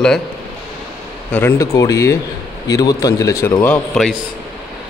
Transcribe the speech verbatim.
ரெண்டு கோடியே இருபத்தஞ்சு லட்சம் ரூபா ப்ரைஸ்.